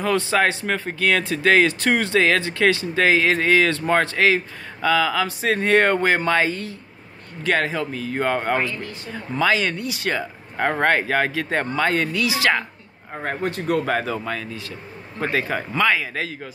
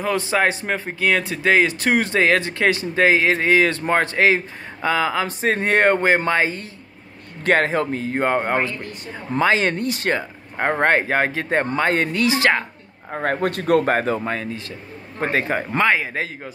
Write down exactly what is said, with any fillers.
Host Cy Smith again. Today is Tuesday, Education Day. It is March eighth. Uh, I'm sitting here with my. You gotta help me. You all. I was Myanisha. All right, y'all get that, Myanisha. All right, what you go by though, Myanisha? What they call it? Maya. There you go.